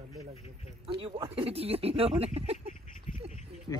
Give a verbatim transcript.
And you walk in the T V, you know?